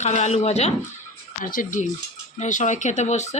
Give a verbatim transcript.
খাবে আলু ভাজা আর হচ্ছে ডিম। সবাই খেতে বসছে।